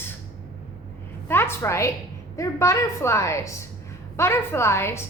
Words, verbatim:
That's right, they're butterflies. Butterflies